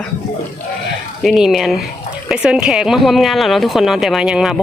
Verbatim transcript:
อยู่นี่แมนไปเซิร์นแขกมาร่วมงานแล้วเนาะทุกคนเนาะแต่ว่ายังมา